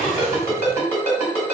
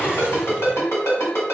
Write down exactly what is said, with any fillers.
(no speech)